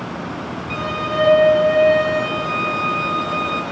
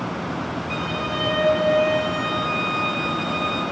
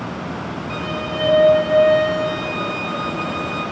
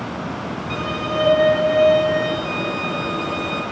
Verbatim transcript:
(no speech)